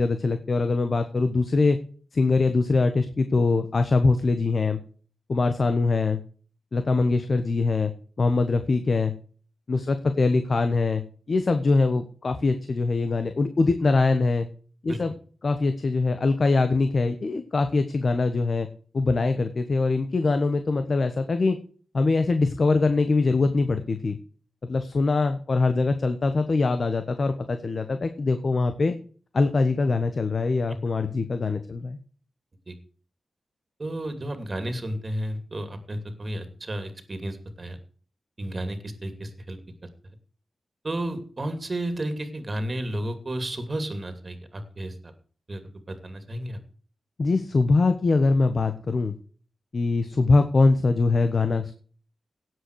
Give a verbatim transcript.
ज़्यादा अच्छे लगते हैं और अगर मैं बात करूँ दूसरे सिंगर या दूसरे आर्टिस्ट की तो आशा भोसले जी हैं, कुमार सानू हैं, लता मंगेशकर जी हैं, मोहम्मद रफ़ीक हैं, नुसरत फ़तेह अली खान हैं। ये सब जो हैं वो काफ़ी अच्छे जो है ये गाने उद उदित नारायण हैं, ये सब बिल्कुल। काफ़ी अच्छे जो है अलका याग्निक है, ये काफ़ी अच्छे गाना जो है वो बनाया करते थे और इनके गानों में तो मतलब ऐसा था कि हमें ऐसे डिस्कवर करने की भी ज़रूरत नहीं पड़ती थी। मतलब सुना और हर जगह चलता था तो याद आ जाता था और पता चल जाता था कि देखो वहाँ पे अलका जी का गाना चल रहा है या कुमार जी का गाना चल रहा है। जी। तो जब आप गाने सुनते हैं तो आपने तो काफ़ी अच्छा एक्सपीरियंस बताया कि गाने किस तरीके से हेल्प भी करता है। तो कौन से तरीके के गाने लोगों को सुबह सुनना चाहिए आपके हिसाब से? अगर कोई बताना चाहेंगे आप? जी, सुबह की अगर मैं बात करूँ कि सुबह कौन-सा जो है गाना